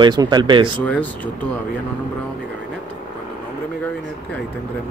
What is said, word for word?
Es un tal vez. Eso es, yo todavía no he nombrado mi gabinete. Cuando nombre mi gabinete, ahí tendremos